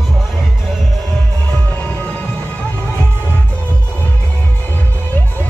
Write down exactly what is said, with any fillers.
(no speech)